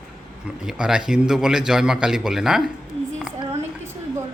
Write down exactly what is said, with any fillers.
ওরা হিন্দু বলে জয় মা কালী বলে না?